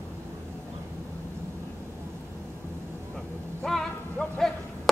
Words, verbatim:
三，要配。